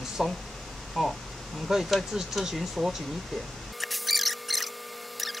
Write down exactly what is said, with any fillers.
松哦，我们可以再自自行锁紧一点。